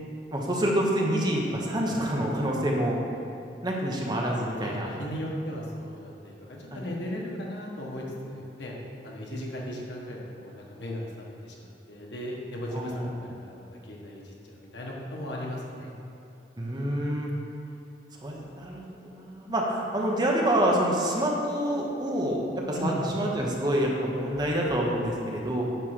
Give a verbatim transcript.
もうそうすると普通ににじとかさんじとかの可能性もなきにしもあらずみたいな。日によってはそうだったりとか、ちょっとね、寝れるかなと思いつつね、あのいちじかん、にじかんぐらいこうなんか目が覚めてしまって、で、寝落ちが寒くなるからまた携帯いじっちゃうみたいなこともありますね。うーん、そうやなるほどな。まあ、あの、であれば、そのスマホをやっぱ触ってしまうっていうのはすごいやっぱ問題だとは思うんですけれど